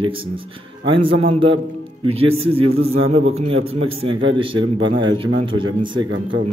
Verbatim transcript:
edeceksiniz. Aynı zamanda ücretsiz yıldızname bakımı yaptırmak isteyen kardeşlerim bana Ercüment Hocam Instagram kanalına